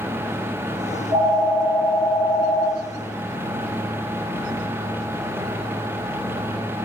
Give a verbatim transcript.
(no speech)